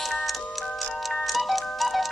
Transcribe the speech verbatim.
(no speech)